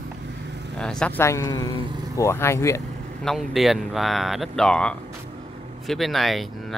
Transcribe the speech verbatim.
à, giáp ranh của hai huyện Long Điền và Đất Đỏ. Phía bên này là